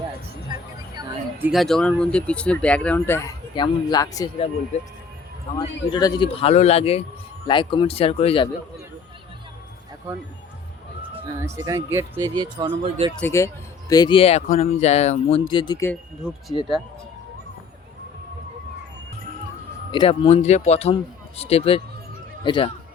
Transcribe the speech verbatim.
দীঘা জগন্নাথ মন্দিরের পিছনে ব্যাকগ্রাউন্ডটা কেমন লাগছে সেটা বলবে। আমার ভিডিওটা যদি ভালো লাগে লাইক কমেন্ট শেয়ার করে যাবে। এখন সেখানে গেট পেরিয়ে ছ নম্বর গেট থেকে পেরিয়ে এখন আমি মন্দিরের দিকে ঢুকছি। এটা এটা মন্দিরের প্রথম স্টেপের এটা